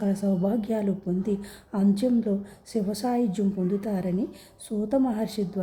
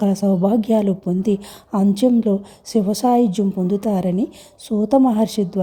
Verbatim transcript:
సకల సౌభాగ్యాలు పొంది అంత్యంలో శివసాయుధ్యం పొందుతారని సూత మహర్షి ద్వారా